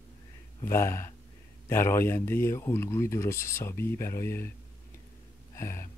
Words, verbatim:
و در آینده الگوی درست حسابی برای